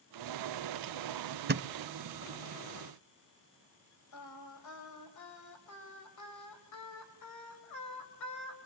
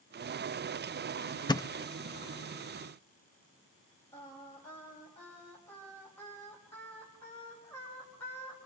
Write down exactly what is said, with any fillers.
(no speech)